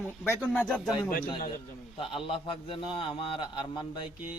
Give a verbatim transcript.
বাইতুন নাজাত জামে মসজিদ। তা আল্লাহ পাক যেন আমার আরমান ভাইকে